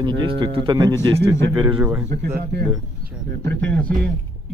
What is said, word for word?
Не действует, тут она не действует, не переживай. Да. Претензии